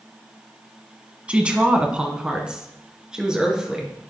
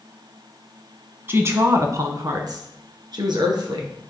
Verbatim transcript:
She trod upon hearts. She was earthly.